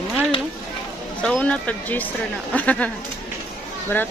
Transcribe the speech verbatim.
Mahal, no? Sa una, tag-gisra na. Barat